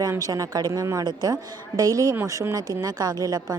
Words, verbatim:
ಅಂಶನ ಕಡಿಮೆ ಮಾಡುತ್ತೆ. ಡೈಲಿ ಮಶ್ರೂಮ್ನ ತಿನ್ನೋಕ್ಕಾಗಲಿಲ್ಲಪ್ಪ